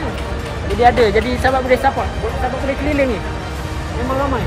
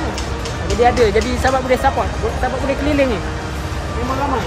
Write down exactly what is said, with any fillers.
Jadi ada, jadi sahabat boleh support, sahabat boleh keliling ni. Memang ramai.